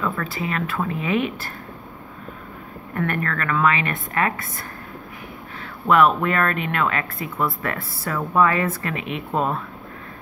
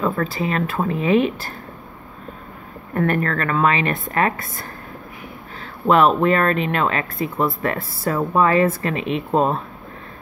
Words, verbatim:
over tan twenty-eight, and then you're going to minus x. Well, we already know x equals this, so y is going to equal